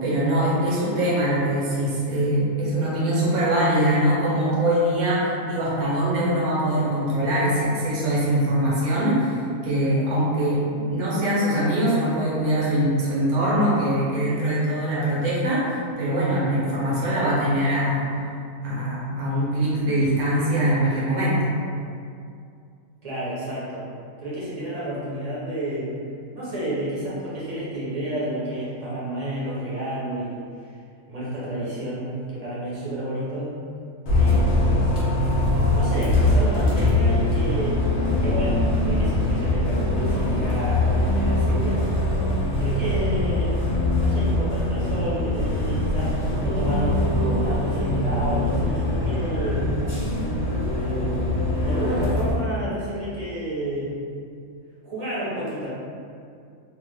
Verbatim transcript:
Pero no, es, es su tema lo que decís, eh, es una opinión súper válida, ¿no? Como hoy día, digo, hasta dónde uno va a poder controlar ese acceso a esa información, que aunque no sean sus amigos, uno puede cuidar su, en- su entorno, que, que dentro de todo la proteja, pero bueno, la información la va a tener a, a, a un clic de distancia en cualquier momento. Claro, exacto. Creo que si tienen la oportunidad de, no sé, de quizás proteger esta idea de lo que es Papá Noel, los regalos y, bueno, esta tradición que para mí es súper bonito, eh, no sé, quizás lo mantengan y que, y que bueno, creo que si, si se alejan un poco de esa idea media seria, creo que, no sé, que como nuestro sol, independiente de quizás lo tomaron con más facilidad o quizás también eh, de alguna otra forma decirle que jugar un poquito.